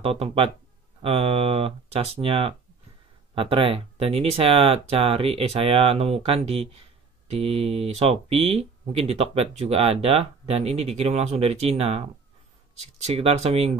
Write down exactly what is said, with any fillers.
atau tempat eh, casnya baterai. Dan ini saya cari eh saya nemukan di di Shopee, mungkin di Tokped juga ada, dan ini dikirim langsung dari Cina sekitar seminggu